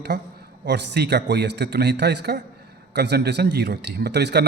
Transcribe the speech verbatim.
था और सी का कोई अस्तित्व नहीं था, इसका कंसंट्रेशन जीरो थी। मतलब इसका